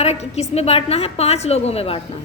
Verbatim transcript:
किस में बांटना है? पांच लोगों में बांटना है।